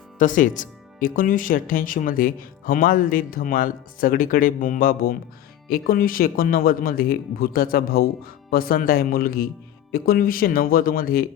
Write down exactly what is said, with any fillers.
तसेच एकोणीसशे अठ्ठ्याऐंशीमध्ये हमाल दे धमाल, सगळीकडे बोंबाबोंब, एकोणीसशे एकोणनव्वदमध्ये भूताचा भाऊ, पसंद आहे मुलगी, एकोणीसशे नव्वदमध्ये